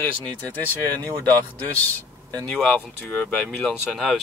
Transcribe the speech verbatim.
is niet. Het is weer een nieuwe dag, dus een nieuw avontuur bij Milan zijn huis.